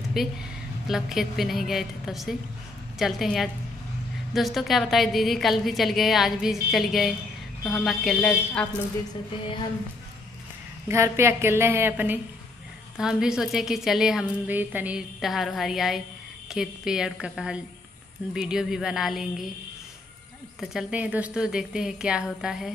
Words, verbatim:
पे मतलब खेत पे नहीं गए थे, तब से चलते हैं। आज दोस्तों क्या बताए, दीदी कल भी चल गए, आज भी चल गए, तो हम अकेला, आप लोग देख सकते हैं हम घर पे अकेले हैं अपने। तो हम भी सोचे कि चले हम भी तनी टहर उहारी आए खेत पे, और का कहा वीडियो भी बना लेंगे। तो चलते हैं दोस्तों, देखते हैं क्या होता है।